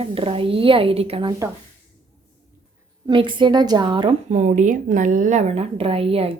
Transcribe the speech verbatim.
Dry ആയിരിക്കണം കേട്ടോ. മിക്സിയുടെ ജാറും മൂടിയും നല്ലവണ്ണം ഡ്രൈ ആക്കി